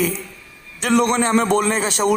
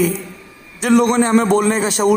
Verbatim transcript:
जिन लोगों ने हमें बोलने का शऊर